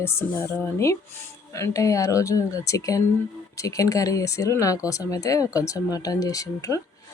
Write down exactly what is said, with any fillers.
చేస్తున్నారు అని. అంటే ఆ రోజు చికెన్ చికెన్ కర్రీ చేసిర్రు. నా కోసం అయితే కొంచెం మటన్ చేసిండ్రు.